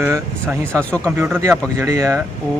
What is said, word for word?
ਸਾਹੀਂ ਸੱਤ सौ ਕੰਪਿਊਟਰ ਅਧਿਆਪਕ ਜਿਹੜੇ ਆ ਉਹ